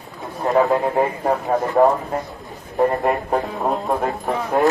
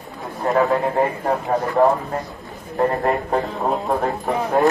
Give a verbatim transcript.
Sarà benedetta fra le donne, benedetto il frutto del tuo seno.